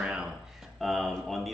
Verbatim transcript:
around um, on the